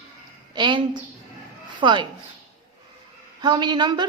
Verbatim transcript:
and five. How many numbers?